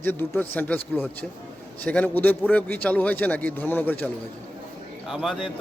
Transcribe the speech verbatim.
যে দুটো central school হচ্ছে সেখানে উদয়পুরে কি চালু হয়েছে নাকি ধর্মনগরে চালু হয়েছে? আমাদের